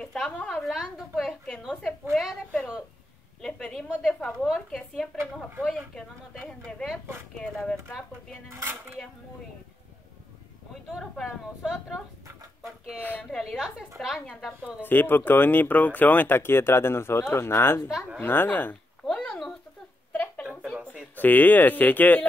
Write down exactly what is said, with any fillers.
Estamos hablando pues que no se puede, pero les pedimos de favor que siempre nos apoyen, que no nos dejen de ver, porque la verdad pues vienen unos días muy, muy duros para nosotros, porque en realidad se extraña andar todos Sí, juntos. Porque hoy ni producción está aquí detrás de nosotros, no, nada, no está, nada. Hola, nosotros tres peloncitos. Sí, sí, es que...